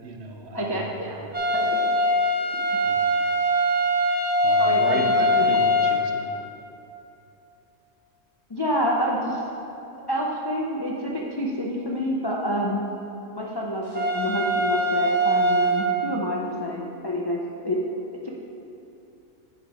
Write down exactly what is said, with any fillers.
You know, I get it, yeah. Sorry, very, very much. Yeah, I just elf thing. It's a bit too silly for me, but um, my son loves it, and my husband loves it, and um, who am I to say? Anyways, it,